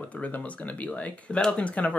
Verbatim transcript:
what the rhythm was going to be like. The battle theme's kind of